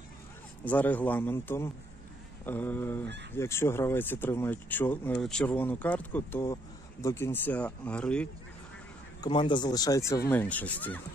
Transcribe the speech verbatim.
За регламентом, якщо гравець отримає червону картку, то до кінця гри команда залишається в меншості.